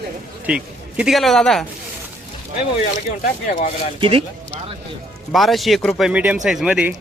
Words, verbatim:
ठीक. किती गेला दादा? किती? बाराशे एक रुपये मीडियम साईज मध्ये.